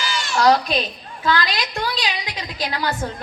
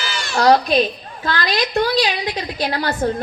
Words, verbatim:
Okay, காலையில தூங்கி எழுந்துக்கிறதுக்கு என்னமா சொல்லணும்?